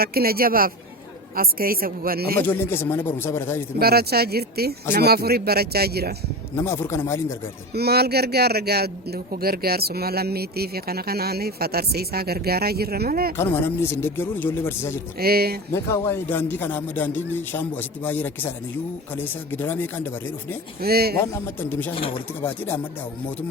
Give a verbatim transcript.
Akkina jabaaf as keessa gubanne. Amma ijoolleen keessa mana barumsaa barataa jirti. Barachaa jirti. Nama afurii barachaa jira. Nama afur kana maaliin gargaarta? Maal gargaarra gaadhu gargaarsuma lammiitii fi kana kanaan fatarsiisaa gargaaraa jirra malee. Kanuma namni isin deeggaruun ijoollee barsiisaa jirti. Ee. Meeqa waa'ee daandii kana amma daandiin shaamboo asitti baay'ee rakkisaadhaan iyyuu kaleessa gidaraa meeqaan dabarree dhufne waan amma tan dimshaa kana walitti qabaatee dhaammadhaa mootummaa